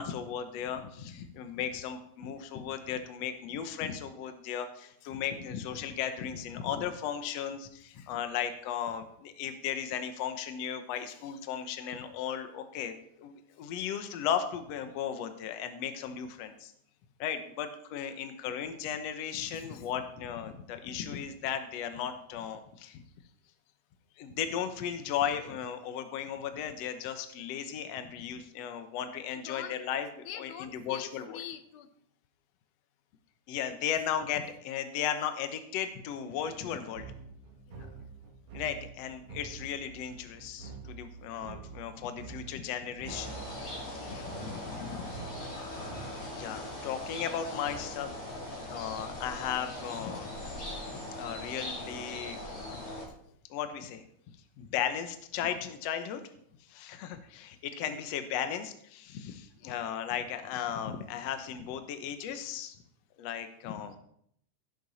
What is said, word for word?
over there, you make some moves over there to make new friends over there, to make uh, social gatherings in other functions, uh, like uh, if there is any function nearby, school function and all. Okay, w- we used to love to go go over there and make some new friends, right? But uh, in current generation, what uh, the issue is that they are not uh, they don't feel joy uh, over going over there. They are just lazy and use uh, want to enjoy Not their life they in the don't feel virtual world. free to. Yeah, they are now get uh, they are now addicted to virtual world, Yeah. right? And it's really dangerous to the uh, f- uh, for the future generation. Yeah, talking about myself, uh, I have uh, uh, really, what we say, balanced child childhood. It can be say balanced, uh, like uh, I have seen both the ages, like um,